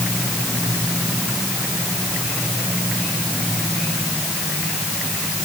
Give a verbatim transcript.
(no speech)